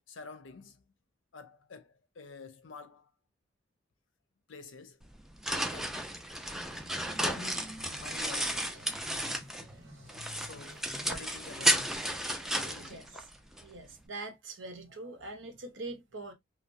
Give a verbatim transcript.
surroundings or a, a small places maybe money also. So what do you think about this? Yes, yes, that's very true, and it's a great point.